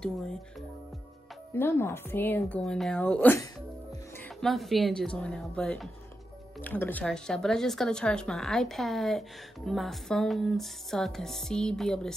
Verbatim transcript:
doing. Not my fan going out. My fan just went out, but I'm gonna charge that. But I just gotta charge my iPad, my phone, so I can see, be able to